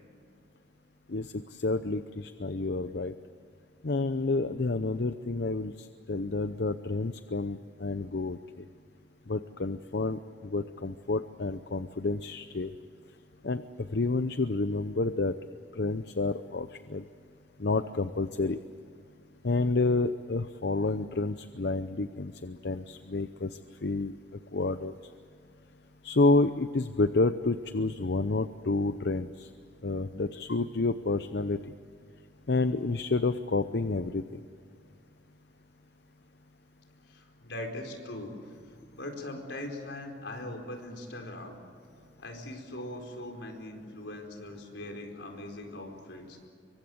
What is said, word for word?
Yes, exactly, Krishna. You are right. And uh, the another thing I will s- tell that the trends come and go, okay, but comfort, but comfort and confidence stay. And everyone should remember that trends are optional, not compulsory. And uh, uh, following trends blindly can sometimes make us feel awkward also. So it is better to choose one or two trends uh, that suit your personality and instead of copying everything. That is true. But sometimes when I open Instagram, I see so so many influencers wearing amazing outfits